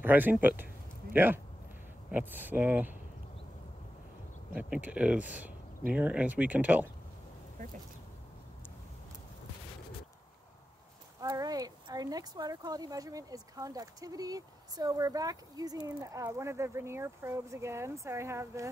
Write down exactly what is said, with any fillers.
Surprising, but yeah, that's, uh, I think, as near as we can tell. Perfect. All right, our next water quality measurement is conductivity. So we're back using uh, one of the Vernier probes again. So I have the